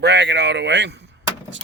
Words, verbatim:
bracket all the way.